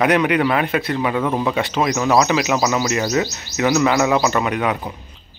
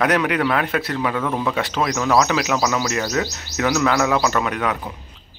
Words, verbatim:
அதே மாதிரி இதை மேனுஃபேக்சரிங் பண்ணுறதும் ரொம்ப கஷ்டம். இதை வந்து ஆட்டோமேட்லாம் பண்ண முடியாது. இது வந்து மேனுவலாக பண்ணுற மாதிரி தான் இருக்கும்.